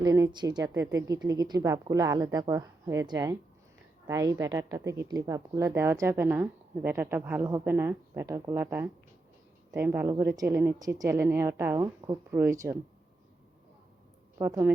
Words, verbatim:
তুলে নিচ্ছি যাতে এতে গিটলি গিটলি ভাবগুলো আলাদা হয়ে যায়। তাই ব্যাটারটাতে গিটলি ভাবগুলো দেওয়া যাবে না, ব্যাটারটা ভালো হবে না ব্যাটারগুলোটা। তাই আমি ভালো করে চেলে নিচ্ছি, চেলে নেওয়াটাও খুব প্রয়োজন। প্রথমে